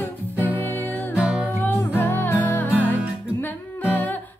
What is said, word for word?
feel alright. Remember